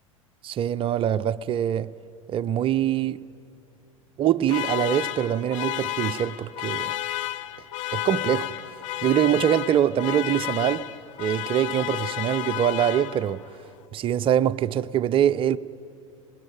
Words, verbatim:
Sí, no, la verdad es que es muy útil a la vez, pero también es muy perjudicial porque es complejo. Yo creo que mucha gente lo- también lo utiliza mal, eh, cree que es un profesional de todas las áreas, pero si bien sabemos que ChatGPT es el